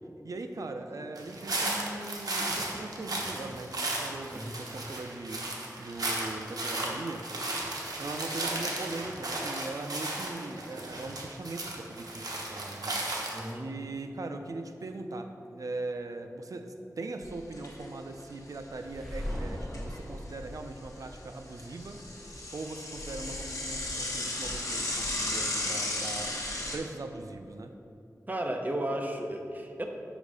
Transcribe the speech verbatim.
E aí, cara, é, a gente tem um agora, né? Essa coisa de, do, da pirataria é uma coisa muito polêmica, é realmente é um pensamento político. E, cara, eu queria te perguntar, é, você tem a sua opinião formada se pirataria é ética? Você considera realmente uma prática abusiva ou você considera uma coisa para preços abusivos, né? Cara, eu acho... Eu...